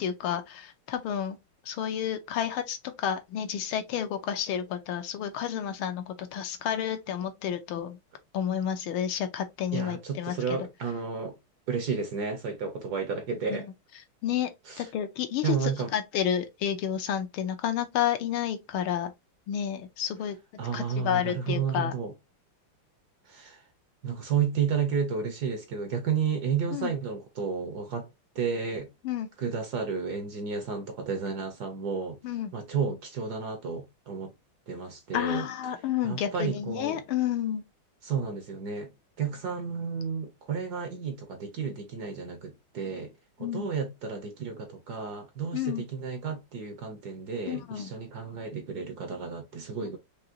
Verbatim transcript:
ていうか、多分そういう開発とかね、実際手を動かしている方は、すごいカズマさんのこと助かるって思ってると思いますよ。私は勝手に今言っいやー、ちょってますけど。とそれは、あの、嬉しいですね。そういったお言葉いただけて。うん、ね、だってぎ技でもなんか、術かかってる営業さんってなかなかいないから、ね、すごい価値があああ、るっなるほど、なるほていうか、ど。なんかそう言っていただけると嬉しいですけど、逆に営業うん、サイトのことを分かってうん、くださるエンジニアさんとかデザイナーさんも、うん。まあ、超貴重だなと思ってまして、ああ、うん、逆やっぱりにね、こう、うん、そうなんですよね。お客さん、これがいいとかできるできないじゃなくって、こうどうん、うやったらできるかとか、どうしてでうん、きないかっていう観点で一うん、緒に考えてくれる方々ってすごい